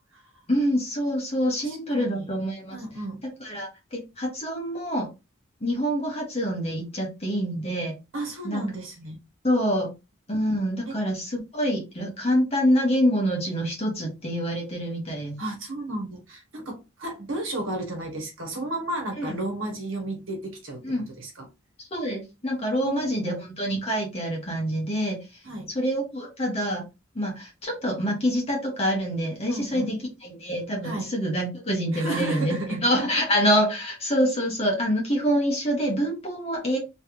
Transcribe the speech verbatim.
うん、そうそう、シンプルだと確かに。思います。うんうん。だから、で、発音も日本語発音で言っちゃっていいんで、あ、そうなんなんか、ですね。そう、うん、だえ、からすごい簡単な言語のうちの一つって言われてるみたいです。あ、そうなんだ。なんか、か文章があるじゃないですか。そのままなんかうん、ローマ字読みってできちゃうってこうん。とですか？そうです。なんかローマ字で本当に書いてある感じで、はい。それをただ、まあ、ちょっと巻き舌とかあるんで、私それでうんうん。きないんで、多分はい。すぐ外国人ってバレるんですけど、あの、そうそうそう、あの、基本一緒で、文法も英